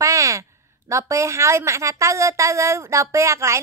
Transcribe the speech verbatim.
pa đập pe hơi mà tha tới tới đập pe lại